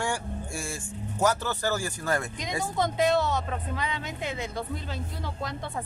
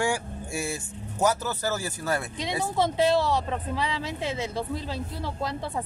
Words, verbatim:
cuatro cero uno nueve. ¿Tienen es, un conteo aproximadamente del dos mil veintiuno? ¿Cuántos